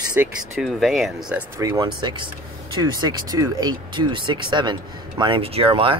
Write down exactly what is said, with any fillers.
six two vans. That's three one six, two six two, eight two six seven. My name is Jeremiah.